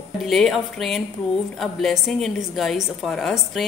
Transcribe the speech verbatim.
Delay of train proved a blessing in disguise for us. Train